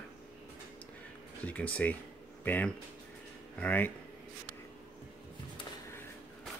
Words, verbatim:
as you can see. Bam. All right.